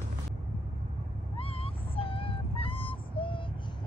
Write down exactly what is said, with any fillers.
(no speech)